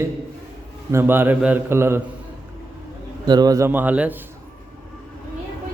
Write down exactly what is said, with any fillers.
ને બારે બાર કલર દરવાજામાં હાલે.